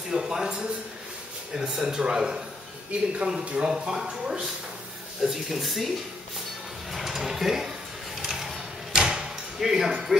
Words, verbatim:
steel appliances and a center island. Even comes with your own pot drawers, as you can see. Okay. Here you have a great